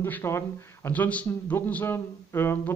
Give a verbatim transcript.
gestartet. Ansonsten würden sie, äh, würden